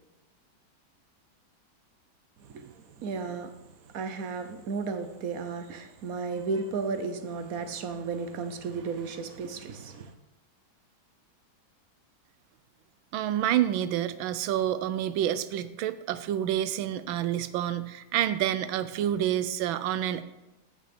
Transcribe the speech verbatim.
Yeah, I have no doubt they are. My willpower is not that strong when it comes to the delicious pastries. Uh, mine neither. Uh, so uh, maybe a split trip, a few days in uh, Lisbon, and then a few days uh, on an